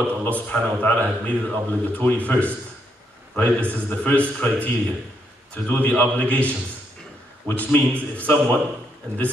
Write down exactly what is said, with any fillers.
Allah subhanahu wa ta'ala had made it obligatory first. Right? This is the first criteria, to do the obligations. Which means if someone, and this